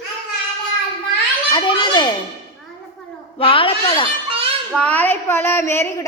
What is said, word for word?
அது என்னது? வாழைப்பழம். வாழைப்பழம். Very good.